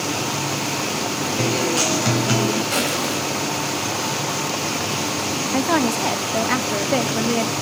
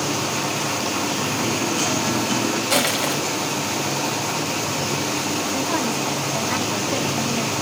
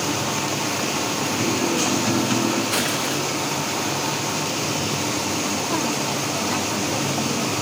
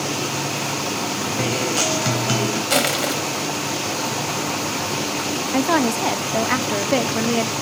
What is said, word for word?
This one is it. Then after this, when we